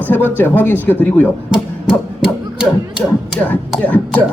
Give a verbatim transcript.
세 번째 확인시켜 드리고요. 자, 자, 자, 자, 자, 자.